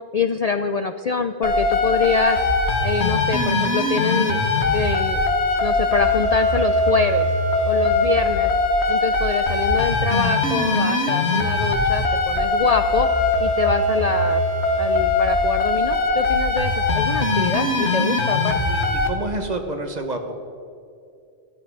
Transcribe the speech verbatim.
Y eso sería muy buena opción, porque tú podrías, eh, no sé, por ejemplo, tienen, eh, no sé, para juntarse los jueves o los viernes, entonces podrías saliendo del trabajo, vas, te das una ducha, te pones guapo y te vas a la, al, para jugar dominó. ¿Qué opinas de eso? Es una actividad y te gusta aparte. ¿Y cómo es eso de ponerse guapo?